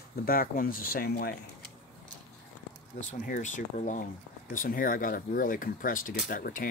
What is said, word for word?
The back one's the same way. This one here is super long. This one here I got to really compress to get that retainer.